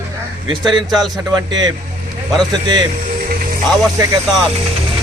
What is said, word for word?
విస్తరించాల్సినటువంటి పరిస్థితి ఆవశ్యకత